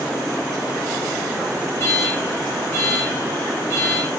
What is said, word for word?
(no speech)